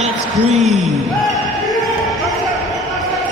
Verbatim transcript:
That's green.